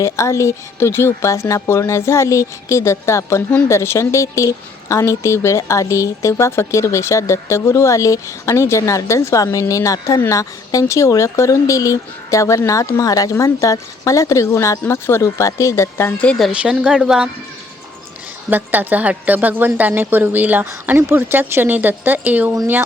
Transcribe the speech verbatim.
आली. तुझी उपासना पूर्ण झाली की दत्त आपणहून दर्शन देतील. आणि ती वेळ आली तेव्हा फकीर वेशात दत्तगुरू आले आणि जनार्दन स्वामींनी नाथांना त्यांची ओळख करून दिली. त्यावर नाथ महाराज म्हणतात, मला त्रिगुणात्मक स्वरूपातील दत्तांचे दर्शन घडवा. भक्ताचा हट्ट भगवंताने पुरविला आणि पुढच्या क्षणी दत्त येऊन या